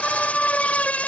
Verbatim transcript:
(no speech)